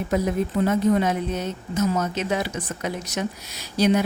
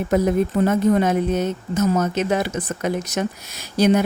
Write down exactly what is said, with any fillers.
पल्लवी पुन्हा घेऊन आलेली आहे एक धमाकेदार असं कलेक्शन. येणार